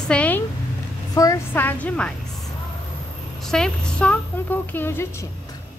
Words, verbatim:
sem forçar demais. Sempre só um pouquinho de tinta.